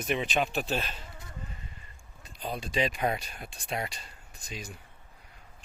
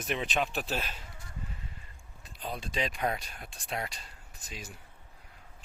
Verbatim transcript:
They were chopped at the all the dead part at the start of the season.